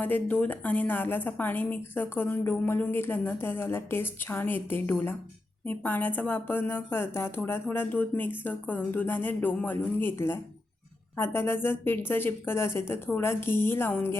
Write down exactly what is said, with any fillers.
मध्ये दूध आणि नारळाचं पाणी मिक्स करून डो मळून घेतलं ना तर त्याला टेस्ट छान येते डोला. मी पाण्याचा वापर न करता थोडा थोडा दूध मिक्स करून दुधाने डो मळून घेतला आहे. हाताला जर पीठ जर चिपकत असेल तर थोडा घी लावून घ्या.